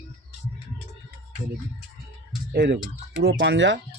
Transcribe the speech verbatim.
এই দেখুন পুরো পাঞ্জা